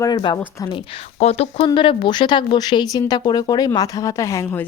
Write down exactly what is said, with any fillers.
খাবারের ব্যবস্থা নেই, কতক্ষণ ধরে বসে থাকবো সেই চিন্তা করে করেই মাথা ব্যথা হ্যাং হয়ে যায়।